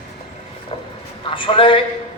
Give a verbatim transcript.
আসলে